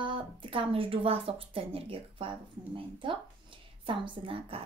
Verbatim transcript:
така между вас общата енергия, каква е в момента. Само с една карта.